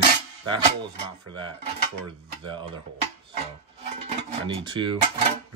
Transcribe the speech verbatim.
that hole is not for that, it's for the other hole. So I need to